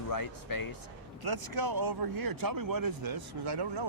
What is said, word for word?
right space. Let's go over here. Tell me, what is this? Because I don't know